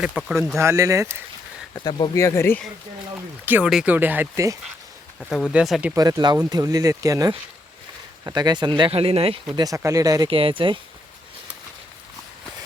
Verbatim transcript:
पकडून झालेले आहेत. आता बघूया घरी केवढे केवढे आहेत ते. आता उद्यासाठी परत लावून ठेवलेले आहेत त्यानं. आता काय संध्याकाळी नाही, उद्या सकाळी डायरेक्ट यायचं आहे.